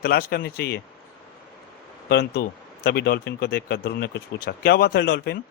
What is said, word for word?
तलाश करनी चाहिए। परंतु तभी डॉल्फिन को देखकर ध्रुव ने कुछ पूछा। क्या बात है डॉल्फिन,